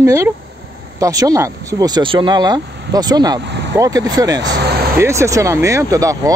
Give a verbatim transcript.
Primeiro, está acionado. Se você acionar lá, está acionado. Qual que é a diferença? Esse acionamento é da roda